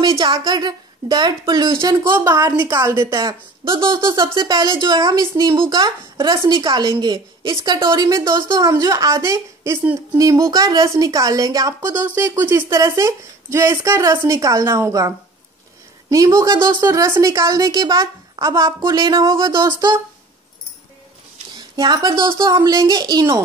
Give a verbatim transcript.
में जाकर dirt pollution को बाहर निकाल देता है। तो दोस्तों सबसे पहले जो है हम इस नींबू का रस निकालेंगे। इस कटोरी में दोस्तों हम जो आधे इस नींबू का रस निकाल लेंगे। आपको दोस्तों कुछ इस तरह से जो है इसका रस निकालना होगा। नींबू का दोस्तों रस निकालने के बाद अब आपको लेना होगा दोस्तों, यहाँ पर दोस्तों हम लेंगे इनो।